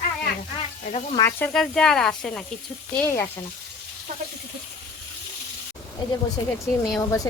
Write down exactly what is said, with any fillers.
এরকম মাছের কাছে যা আর আসে না, কিছুতেই আসে না। এই যে বসে গেছি, মেয়েও বসে